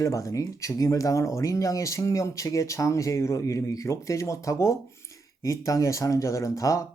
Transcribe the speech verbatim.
받으니 죽임을 당한 어린 양의 생명책에 창세이후로 이름이 기록되지 못하고 이 땅에 사는 자들은 다